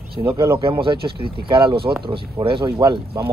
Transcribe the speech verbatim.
sino que lo que hemos hecho es criticar a los otros y por eso igual vamos